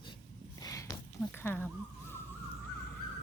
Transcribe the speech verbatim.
มะขาม